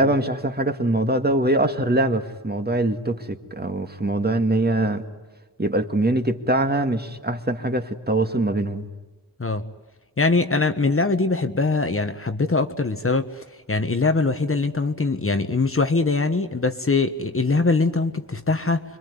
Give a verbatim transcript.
لعبة مش أحسن حاجة في الموضوع ده، وهي أشهر لعبة في موضوع التوكسيك، أو في موضوع إن هي يبقى الكوميونيتي بتاعها مش أحسن حاجة في التواصل ما بينهم. اه، يعني انا من اللعبه دي بحبها، يعني حبيتها اكتر لسبب. يعني اللعبه الوحيده اللي انت ممكن، يعني مش وحيده يعني، بس اللعبه اللي انت ممكن تفتحها